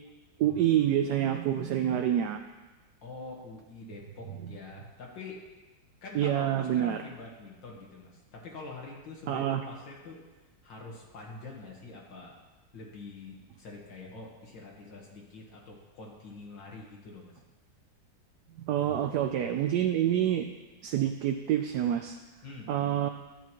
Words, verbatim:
U I biasanya aku sering larinya. Oh, U I Depok ya. Tapi kan iya, benar. Badminton gitu Mas. Tapi kalau hari itu sebenarnya uh, Masnya tuh harus panjang nggak sih? Apa lebih sering kayak oh istirahat-istirahat sedikit atau continue lari gitu loh Mas? Oh oke okay, oke. Okay. Mungkin ini sedikit tips ya Mas. Hmm. Uh,